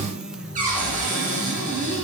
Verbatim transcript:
(no speech)